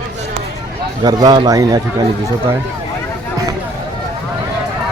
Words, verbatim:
गर्दा लाईन या ठिकाणी दिसत आहे.